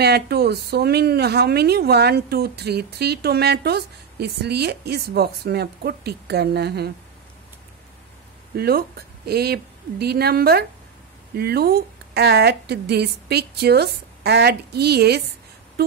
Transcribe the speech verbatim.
Tomatoes, so mean how many, one two three, three tomatoes, इसलिए इस box में आपको टिक करना है। Look A D number, look at this pictures, add ES